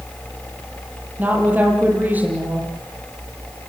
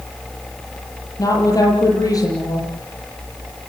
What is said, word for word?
Not without good reason, though.